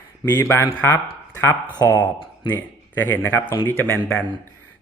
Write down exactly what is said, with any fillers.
มีบานพับทับขอบนี่จะเห็นนะครับตรงนี้จะแบน